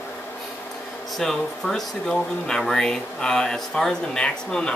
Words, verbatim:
So first to go over the memory, uh, as far as the maximum amount